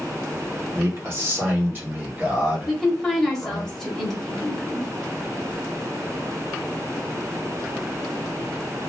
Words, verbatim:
Make a sign to me, God. We confine ourselves to indicating them.